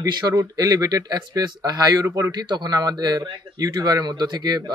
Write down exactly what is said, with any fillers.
বিশ্ব root elevated express হাইওয়ের উপর উঠি তখন আমাদের ইউটিউবারের মধ্য থেকে